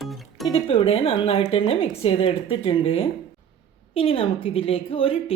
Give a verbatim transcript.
ഇതിപ്പോൾ ഇവിടെ നന്നായിട്ട് തന്നെ മിക്സ് ചെയ്ത് എടുത്തിട്ടുണ്ട്. ഇനി നമുക്കിതിലേക്ക് ഒരു ടീ